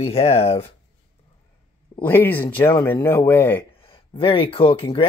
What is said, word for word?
we have, ladies and gentlemen, no way. Very cool. Congrats.